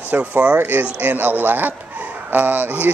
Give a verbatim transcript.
so far is in a lap. Uh, he